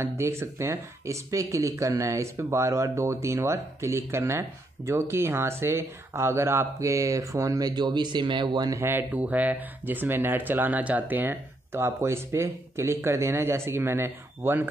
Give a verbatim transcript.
देख सकते हैं, इस पर क्लिक करना है। इस पर बार बार दो तीन बार क्लिक करना है, जो कि यहाँ से अगर आपके फ़ोन में जो भी सिम है, वन है, टू है, जिसमें नेट चलाना चाहते हैं, तो आपको इस पर क्लिक कर देना है। जैसे कि मैंने वन